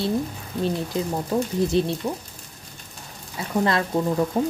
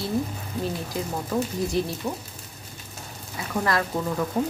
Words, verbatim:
তিন মিনিটের মতো ভেজে নিব। এখন আর কোনো রকম